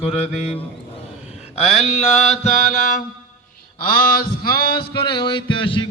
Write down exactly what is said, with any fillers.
করে দিন। আল্লাহ তাআলা আজ খাস করে ঐতিহাসিক